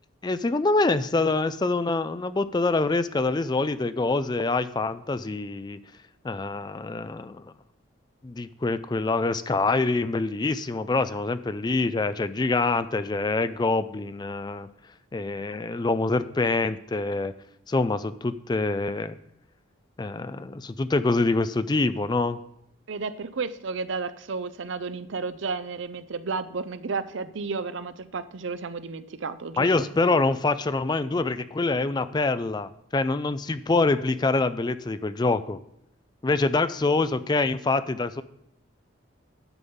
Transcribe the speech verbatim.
E secondo me è stata, è stata una, una botta d'aria fresca dalle solite cose high fantasy, eh, di que- quella Skyrim, bellissimo, però siamo sempre lì, c'è c'è il gigante, c'è il Goblin, eh, e l'uomo serpente, insomma, sono tutte, eh, sono tutte cose di questo tipo, no? Ed è per questo che da Dark Souls è nato un intero genere, mentre Bloodborne, grazie a Dio, per la maggior parte ce lo siamo dimenticato, Ma io giusto? spero non facciano mai un due perché quella è una perla, cioè non, non si può replicare la bellezza di quel gioco. Invece Dark Souls, ok, infatti Dark Souls